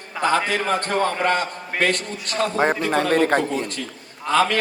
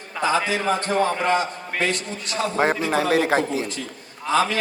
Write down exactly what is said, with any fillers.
তাদের মাঝেও আমরা বেশ উৎসাহ। ভাই আপনি নাইম ভাইয়ের গাইড দিয়েন। আমি